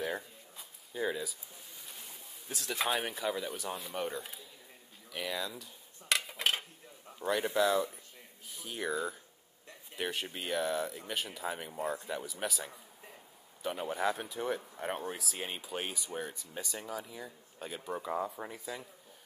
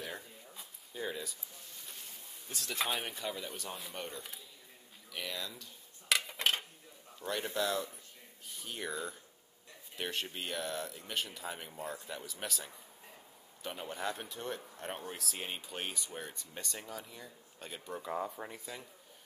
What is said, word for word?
there. Here it is. This is the timing cover that was on the motor. And right about here, there should be a ignition timing mark that was missing. Don't know what happened to it. I don't really see any place where it's missing on here, like it broke off or anything.